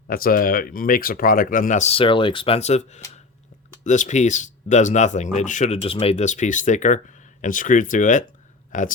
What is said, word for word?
That's a makes a product unnecessarily expensive. This piece does nothing. They should have just made this piece thicker and screwed through it.